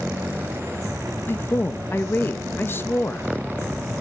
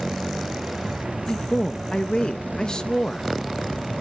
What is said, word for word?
I fought, I raved, I swore.